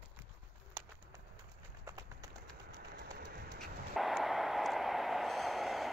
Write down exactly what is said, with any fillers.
(no speech)